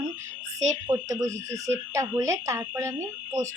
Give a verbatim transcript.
save করতে বসেছি, সেভটা হলে তারপরে আমি পোস্ট